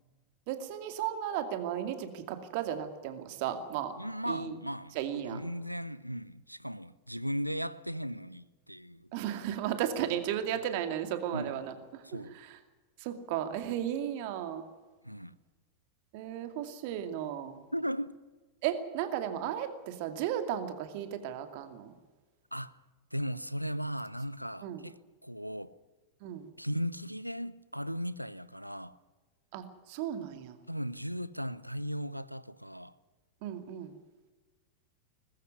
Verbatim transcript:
別にそんなだって毎日ピカピカじゃなくてもさ、まあいいじゃいいやん。まあ確かに自分でやってないのにそこまではな。そっか、えー、いいやん。えー、欲しいな。え、なんかでもあれってさ、絨毯とか引いてたらあかんの？うん、うん。あ、そうなんや。うんうん。